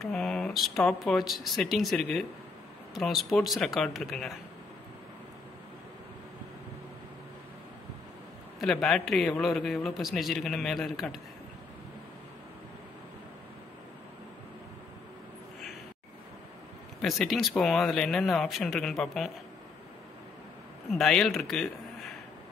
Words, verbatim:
அப்புறம் stop watch settings இருக்குது. அப்புறம் ஸ்போர்ட்ஸ் ரெக்கார்ட் இருக்குங்க. இதில் பேட்ரி எவ்வளோ இருக்குது, எவ்வளோ பர்சன்டேஜ் இருக்குன்னு மேலே காட்டுது. இப்போ செட்டிங்ஸ் போவோம். அதில் என்னென்ன ஆப்ஷன் இருக்குதுன்னு பார்ப்போம். டயல் இருக்குது,